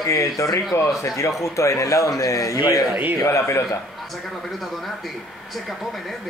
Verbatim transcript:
Que el Torrico se tiró justo en el lado donde iba, iba, iba. iba la pelota. Sacar la pelota Donati. Se escapó Menéndez.